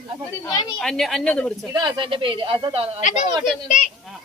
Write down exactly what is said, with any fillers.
അന്നൊന്ന് പിടിച്ചു. ഇത് അസന്റെ പേര്. അത്